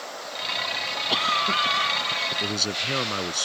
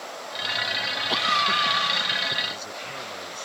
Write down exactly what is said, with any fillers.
Because of him, I would